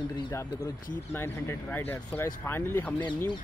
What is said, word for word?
आप देख रहे हो jeep nine hundred rider. So guys finally हमने न्यू